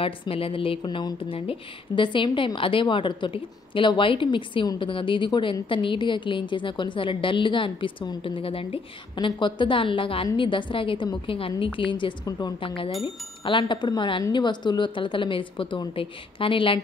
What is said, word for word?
Bad smell అనేది లేకుండా ఉంటుందండి. అట్ ద సేమ్ టైం అదే వాటర్ తోటి ఇలా వైట్ మిక్సీ ఉంటుంది కదా, ఇది కూడా ఎంత నీట్గా క్లీన్ చేసినా కొన్నిసార్లు డల్గా అనిపిస్తూ ఉంటుంది కదండి. మనం కొత్త దానిలాగా అన్ని దసరాకి అయితే ముఖ్యంగా అన్నీ క్లీన్ చేసుకుంటూ ఉంటాం కదా, అది అలాంటప్పుడు మనం అన్ని వస్తువులు తలతల మెరిసిపోతూ ఉంటాయి. కానీ ఇలాంటి